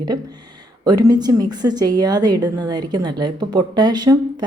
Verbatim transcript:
ഒരുമിച്ച് മിക്സ് ചെയ്യാതെ ഇടുന്നതായിരിക്കും നല്ലത്. ഇപ്പോൾ പൊട്ടാഷ്യം